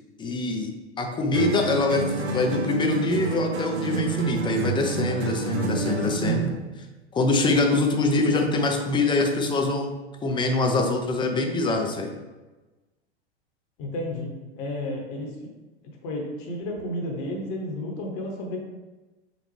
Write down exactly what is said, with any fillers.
E a comida, ela vai, vai do primeiro nível até o nível infinito. Aí vai descendo, descendo, descendo, descendo. Quando chega nos últimos níveis já não tem mais comida, aí as pessoas vão comendo umas às outras. É bem bizarro isso aí. Entendi. É, eles, fi- tipo, ele tira a comida deles, eles lutam pela